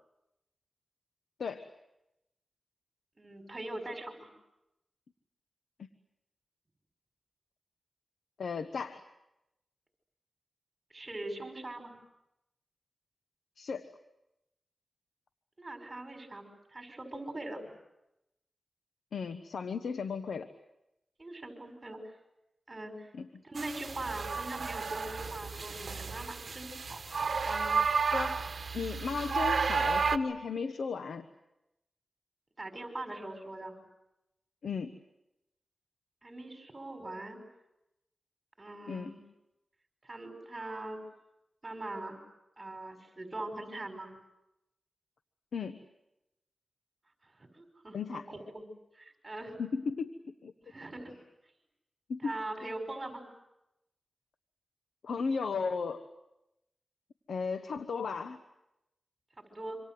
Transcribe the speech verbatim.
对，嗯，朋友在场吗？呃，在是凶杀吗？是那他为啥？他是说崩溃了吗？嗯，小明精神崩溃了。精神崩溃了。呃，嗯，跟那句话，跟他朋友说那句话说你的妈妈真好，有关吗？说你妈真好，后面还没说完。打电话的时候说的，嗯还没说完。嗯，嗯，他他妈妈啊、呃死状很惨吗？嗯，很好惨。恐怖。呃，他朋友疯了吗？朋友，呃，差不多吧。差不多。